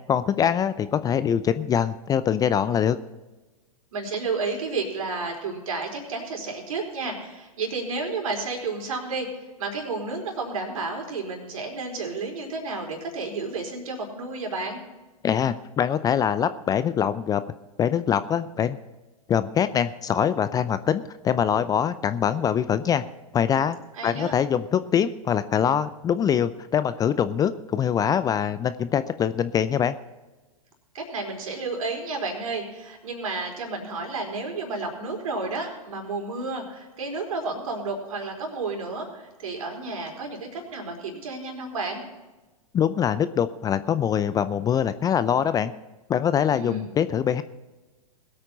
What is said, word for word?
Còn thức ăn á, thì có thể điều chỉnh dần theo từng giai đoạn là được. À, bạn có thể là lắp bể nước lọc gồm bể nước lọc á, bể gồm cát nè, sỏi và than hoạt tính để mà loại bỏ cặn bẩn và vi khuẩn nha. Ngoài ra, á, bạn có Hay á. thể dùng thuốc tím hoặc là clo đúng liều để mà khử trùng nước cũng hiệu quả và nên kiểm tra chất lượng định kỳ nha bạn. Đúng là nước đục hoặc là có mùi vào mùa mưa là khá là lo đó bạn. Bạn có thể là dùng chế thử pH